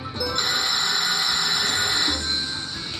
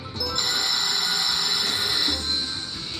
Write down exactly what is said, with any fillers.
(no speech)